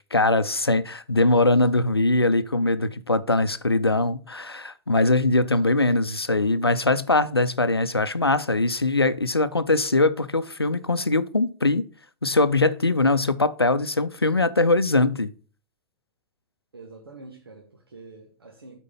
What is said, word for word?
Cara, sem demorando a dormir ali com medo que pode estar na escuridão, mas hoje em dia eu tenho bem menos isso aí, mas faz parte da experiência, eu acho massa. E se a isso aconteceu é porque o filme conseguiu cumprir o seu objetivo, né, o seu papel de ser um filme aterrorizante. Exatamente, cara, porque, assim,